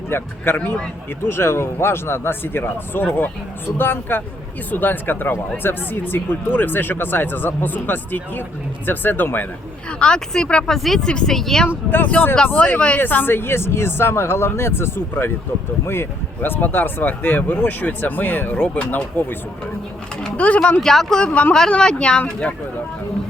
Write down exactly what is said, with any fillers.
для кормів і дуже важна на сідірат – сорго суданка і суданська трава. Оце всі ці культури, все, що касається посухостійких, це все до мене. Акції, пропозиції, все є, да, все, все обговорюється. Все є, все є, і саме головне – це супровід. Тобто ми в господарствах, де вирощується, ми робимо науковий супровід. Дуже вам дякую, вам гарного дня. Дякую, так.